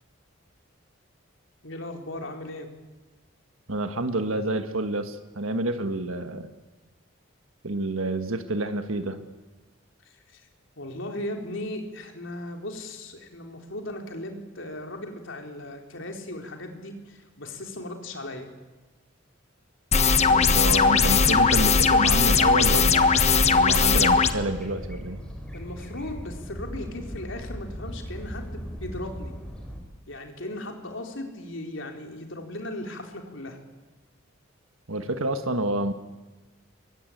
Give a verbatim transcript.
ايه الاخبار؟ عامل ايه؟ انا الحمد لله زي الفل يا اسطى. هنعمل ايه في ال- في الزفت اللي احنا فيه ده؟ والله يا ابني، احنا بص احنا المفروض انا كلمت الراجل بتاع الكراسي والحاجات دي، بس لسه ما ردش عليا. طب انت المفروض انت اللي تتفق معاه من الاول، ولا ولا حد بعتها لك دلوقتي ولا ايه؟ المفروض، بس الراجل جه في الاخر ما تفهمش، كأن حد بيضربني. يعني كأن حد قاصد ي- يعني يضرب لنا الحفلة كلها. هو الفكره اصلا هو